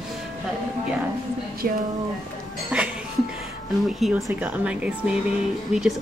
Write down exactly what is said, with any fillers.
But yeah, it's a joke. And he also got a mango smoothie. We just